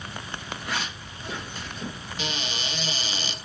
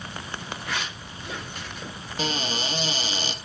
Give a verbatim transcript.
(no speech)